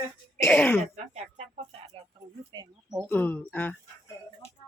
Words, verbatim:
หลังจากทำข้าวสารเราต้องแปลงมะพร้าวอืมอ่ะ